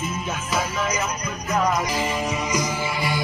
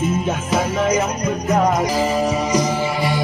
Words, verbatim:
Indah sana yang berdaya.